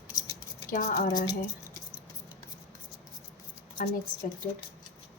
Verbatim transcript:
क्या आ रहा है अनएक्सपेक्टेड